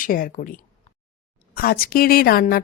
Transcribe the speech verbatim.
Share করি। আজকের এই রান্না